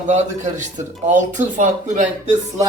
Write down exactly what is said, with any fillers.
Daha da karıştır. Altı farklı renkte slime